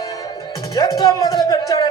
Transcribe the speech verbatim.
ఎంతో మొదలు పెట్టాడు.